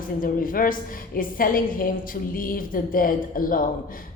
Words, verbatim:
In the reverse is telling him to leave the dead alone.